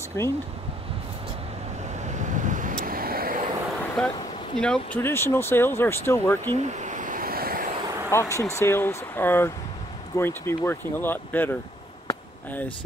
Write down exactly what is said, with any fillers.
screened. But, you know, traditional sales are still working. Auction sales are going to be working a lot better as